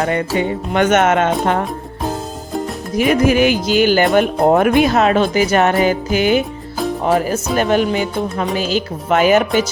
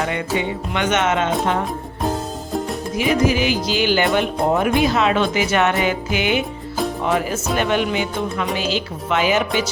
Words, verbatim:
रहे थे, मज़ा आ रहा था। धीरे धीरे ये लेवल और भी हार्ड होते जा रहे थे और इस लेवल में तो हमें एक वायर पे